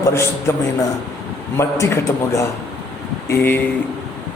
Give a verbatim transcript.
పరిశుద్ధమైన మట్టి కటముగా ఈ